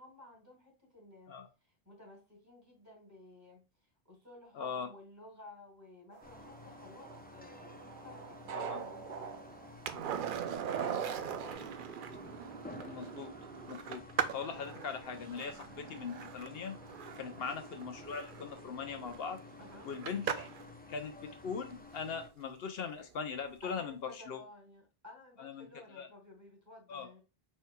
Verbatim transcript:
هم عندهم حتة ان اه متمسكين جدا بأصولهم اه واللغة، ومثلا حتى كلغة اه مظبوط مظبوط. اقول لحضرتك على حاجه، انا ليا صاحبتي من كاتالونيا كانت معانا في المشروع اللي كنا في رومانيا مع بعض، أها والبنت كانت بتقول انا ما بتقولش انا من اسبانيا، لا بتقول انا من برشلونه، Catalonia. Ah, in انا من Barcellona كتلا proprio vi- vi- اه